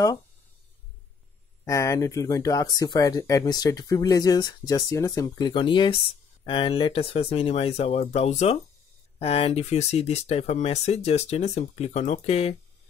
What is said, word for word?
and it will going to ask you for ad administrative privileges. Just, you know, simply click on yes, and let us first minimize our browser. And if you see this type of message, just, you know, simply click on OK,